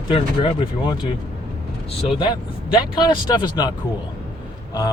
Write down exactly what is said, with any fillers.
there and grab it if you want to. So that that kind of stuff is not cool.